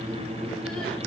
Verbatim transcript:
(no speech)